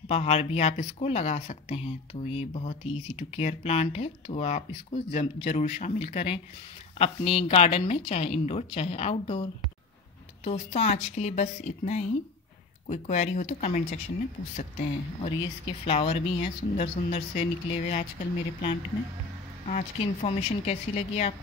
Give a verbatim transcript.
बाहर भी आप इसको लगा सकते हैं। तो ये बहुत ही ईजी टू केयर प्लांट है, तो आप इसको ज़रूर शामिल करें अपने गार्डन में, चाहे इंडोर चाहे आउटडोर। तो दोस्तों आज के लिए बस इतना ही। कोई क्वेरी हो तो कमेंट सेक्शन में पूछ सकते हैं। और ये इसके फ्लावर भी हैं सुंदर सुंदर से निकले हुए आजकल मेरे प्लांट में। आज की इन्फॉर्मेशन कैसी लगी आप